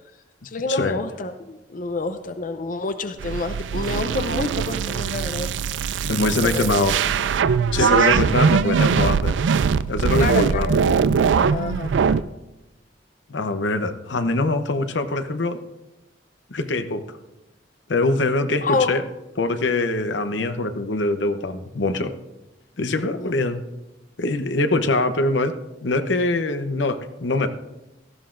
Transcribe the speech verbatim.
Solo que no Sí. me gusta, no me gustan muchos temas, tipo, me gustan muy pocos temas, la verdad. Es muy seleccionado. Sí, pero la letra es buena, ¿no? Eso es lo que me gusta. A ver, a mí no me gusta mucho, por ejemplo, el K-pop. Es un género que escuché porque a mí, por ejemplo, le, le gustaba mucho. Y siempre me bien. Y, y escuchaba, pero no es, no es que no, no me